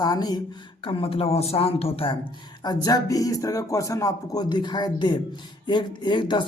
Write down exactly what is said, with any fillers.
आसानी का मतलब शांत होता है। जब भी इस तरह का क्वेश्चन आपको दिखाई दे, एक एक दस